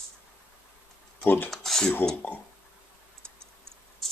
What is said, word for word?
под иголку.